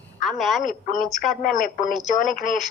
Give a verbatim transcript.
ఆమె ఆమె ఇప్పుడు నుంచి కాదు మ్యామ్, ఎప్పటి నుంచో క్రియేషన్